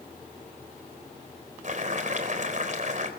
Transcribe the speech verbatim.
(no speech)